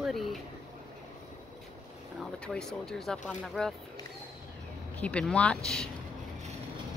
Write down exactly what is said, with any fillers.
And all the toy soldiers up on the roof, keeping watch.